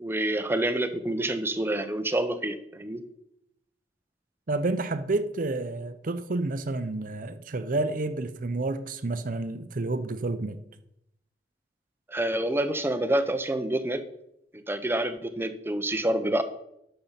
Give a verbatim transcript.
وخليه يعمل لك ريكومنديشن بسهوله يعني، وان شاء الله خير، فاهمني؟ طب انت حبيت آه، تدخل مثلا آه، شغال ايه بالفريم وركس مثلا في الويب ديفلوبمنت؟ آه والله بص، انا بدات اصلا دوت نت. انت اكيد عارف دوت نت وسي شارب بقى.